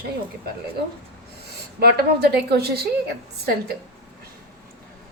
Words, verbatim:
Okay పర్లేదు. Bottom of the deck వచ్చేసి strength